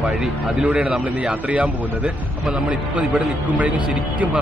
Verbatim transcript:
വഴി അതിലൂടെയാണ് നമ്മൾ ഇന്ന് യാത്ര ചെയ്യാൻ പോകുന്നത്. അപ്പൊ നമ്മൾ ഇപ്പോൾ ഇവിടെ നിൽക്കുമ്പോഴേക്കും ശരിക്കും